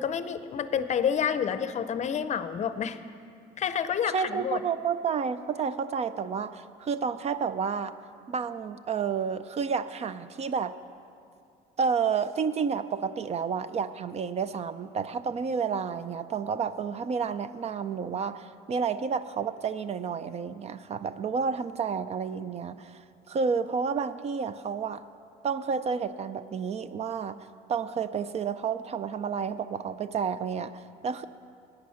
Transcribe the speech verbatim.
ก็ไม่มีมันเป็นไปได้ยากอยู่แล้วที่เขาจะไม่ให้เหมาหรอกไหมใครๆก็อยากใช่ใช่ใช่ขายหมดเข้าใจเข้าใจเข้าใจแต่ว่าคือตองแค่แบบว่าบางเออคืออยากหาที่แบบเออจริงๆอ่ะปกติแล้วอะอยากทำเองด้วยซ้ำแต่ถ้าตองไม่มีเวลาอย่างเงี้ยตองก็แบบเออถ้ามีร้านแนะนำหรือว่ามีอะไรที่แบบเขาแบบใจดีหน่อยๆอะไรอย่างเงี้ยค่ะแบบรู้ว่าเราทำแจกอะไรอย่างเงี้ยคือเพราะว่าบางที่อะเขาอะต้องเคยเจอเหตุการณ์แบบนี้ว่าต้องเคยไปซื้อแล้วเขาถามว่าทำอะไรเขาบอกว่าเอาไปแจกอะไรเงี้ยแล้ว